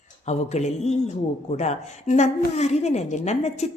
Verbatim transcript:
ಅವುಗಳೆಲ್ಲವೂ ಕೂಡ ನನ್ನ ಅರಿವಿನಲ್ಲಿ, ನನ್ನ ಚಿತ್ತ